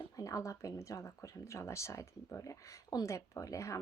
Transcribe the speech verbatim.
Hani Allah benimdir, Allah kocamdır, Allah şahidim böyle. Onu da hep böyle hem